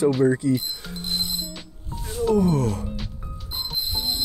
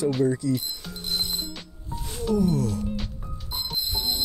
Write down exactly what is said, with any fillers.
So Berkey. Oh.